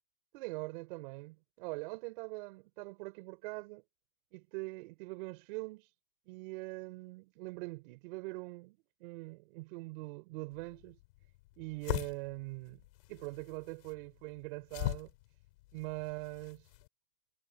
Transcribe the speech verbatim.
Tudo em ordem também. Olha, ontem estava estava por aqui por casa e te e estive a ver uns filmes e, hum, lembrei-me de ti. Estive a ver um um um filme do do Avengers e, hum, e pronto, aquilo até foi foi engraçado, mas